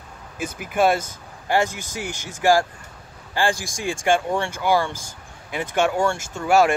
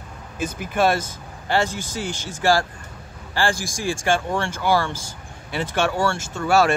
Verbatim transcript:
is because, as you see, she's got, as you see, it's got orange arms, and it's got orange throughout it.